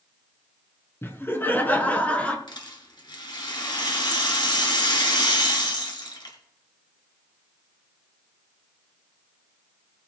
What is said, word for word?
(no speech)